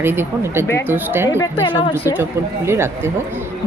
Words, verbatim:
আর এই দেখুন এটা জুতো স্ট্যান্ড, এখানে সব জুতো চপ্পল খুলে রাখতে হয়।